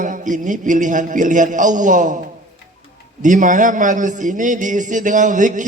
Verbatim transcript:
ini pilihan-pilihan Allah, di mana majelis ini diisi dengan zikir.